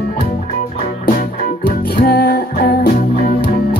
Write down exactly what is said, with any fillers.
Because